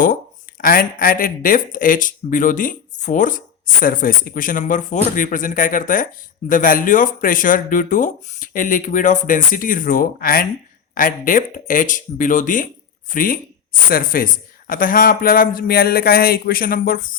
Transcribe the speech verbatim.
and at a depth h below the fourth surface. Equation number four represent काय करता है, the value of pressure due to a liquid of density rho and at depth h below the free surface. आता हा आपल्याला मिळालेला काय आहे, equation number